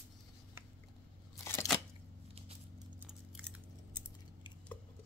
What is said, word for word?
(no speech)